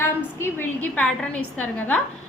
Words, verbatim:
ఎగ్జామ్స్కి వీళ్ళకి ప్యాటర్న్ ఇస్తారు కదా,